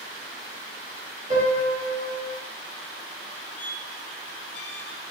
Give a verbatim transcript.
(no speech)